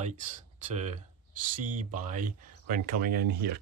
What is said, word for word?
lights to see by when coming in here.